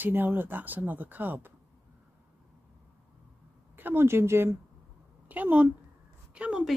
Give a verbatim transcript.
See, now look, that's another cub. Come on, Jim Jim. Come on. Come on, baby.